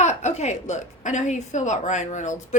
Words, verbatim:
Okay, look, I know how you feel about Ryan Reynolds, but